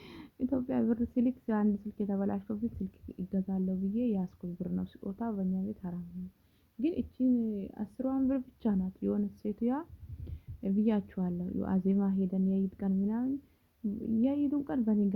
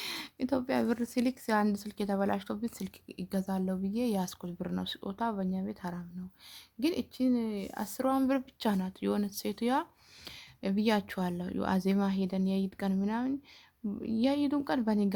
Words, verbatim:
ኢትዮጵያ ብር ሲልክ አንድ ስልክ የተበላሽቶብኝ ስልክ ይገዛለሁ ብዬ ያስኩት ብር ነው። ስጦታ በእኛ ቤት ሐራም ነው። ግን እቺን አስሯን ብር ብቻ ናት የሆነ ሴትያ ብያችኋለሁ። አዜማ ሄደን የኢድ ቀን ምናምን የኢዱን ቀን በኔ